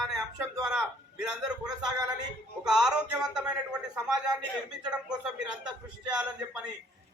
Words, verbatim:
అనే అంశం ద్వారా మీరందరూ కొనసాగాలని, ఒక ఆరోగ్యవంతమైనటువంటి సమాజాన్ని నిర్మించడం కోసం మీరంతా కృషి చేయాలని చెప్పని